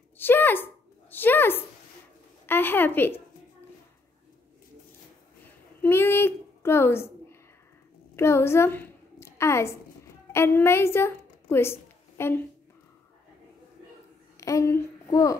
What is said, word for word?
Yes, yes, I have it. Millie closed, closed her eyes and made the quiz and and go